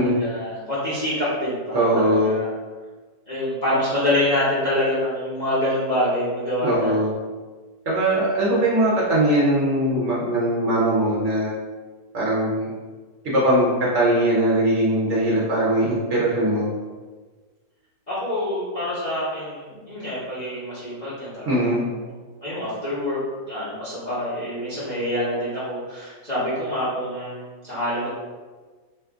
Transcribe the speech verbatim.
Kumbaga konting sikap din para Oo. talaga ayun, para mas madali natin talagang ano, yung mga gano'ng bagay magawa natin. Oo. Tsaka ano ba yung mga katangian ng ma ng mama mo na parang iba pang katangian na nagiging dahilan para maging inspirasyon mo? Ako, para sa'kin, yun nga yung pagiging masipag niya Mm. talagang ayun after work, gaano pa sa bahay, eh, minsan nahihiya na din ako. Sabi ko nga kung sakaling mag